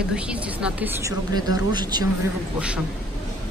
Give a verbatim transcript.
Духи здесь на тысячу рублей дороже, чем в Ривгоше.